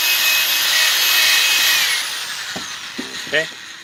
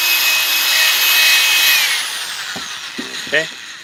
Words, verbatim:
Okay.